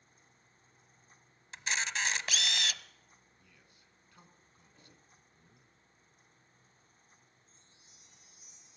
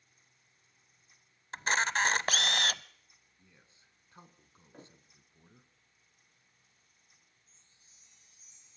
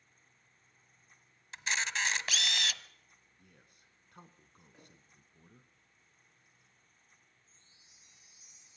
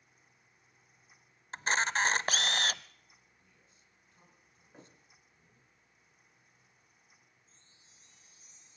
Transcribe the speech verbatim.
Yes, talk with Gulf City reporter.